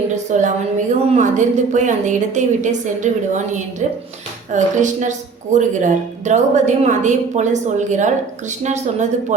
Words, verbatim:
என்று சொல்ல அவன் மிகவும் அதிர்ந்து போய் அந்த இடத்தை விட்டே சென்று விடுவான் என்று கிருஷ்ணர் கூறுகிறார். திரௌபதியும் அதே போல சொல்கிறாள். கிருஷ்ணர் சொன்னது போல